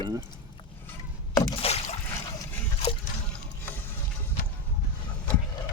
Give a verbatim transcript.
(no speech)